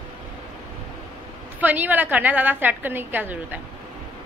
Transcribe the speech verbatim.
Funny वाला करना है, ज़्यादा सेट करने की क्या ज़रूरत है।